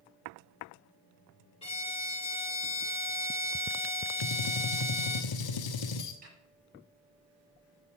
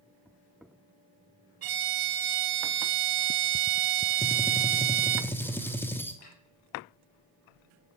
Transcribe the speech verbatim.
(no speech)